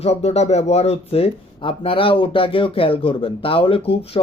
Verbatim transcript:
শব্দটা ব্যবহার হচ্ছে আপনারা ওটাকেও খেয়াল করবেন, তাহলে খুব